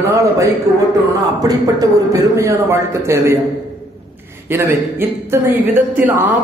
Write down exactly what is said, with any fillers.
Bike ஓட்டணும்னா அப்படிப்பட்ட ஒரு பெருமையான வாழ்க்கை தேவையா? எனவே இத்தனை விதத்தில்